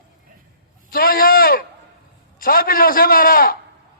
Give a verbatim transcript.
जो ये छह बिल्लों से मारा